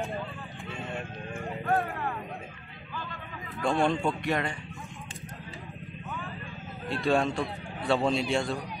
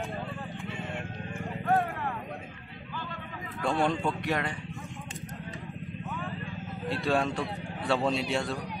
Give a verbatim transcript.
দমন প্ৰক্ৰিয়াৰে ইটো আনটোক যাব নিদিয়া যাব।